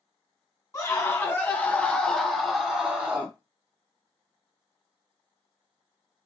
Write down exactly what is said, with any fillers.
(no speech)